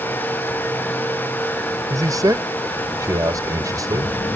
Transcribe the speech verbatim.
Is he sick? She asked anxiously.